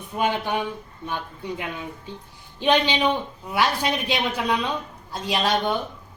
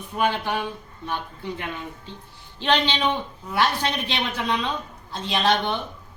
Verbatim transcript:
స్వాగతం నా కుకింగ్ ఛానల్కి. ఈరోజు నేను రాగి సంగటి చేయబోతున్నాను. అది ఎలాగో